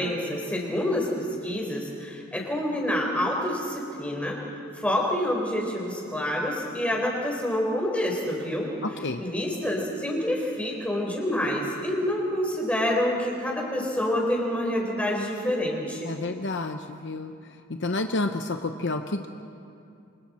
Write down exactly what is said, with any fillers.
Segundo as pesquisas, é combinar autodisciplina, foco em objetivos claros e adaptação ao contexto, viu? Ok. Listas simplificam demais e não consideram que cada pessoa tem uma realidade É diferente. verdade, viu? Então não adianta só copiar o que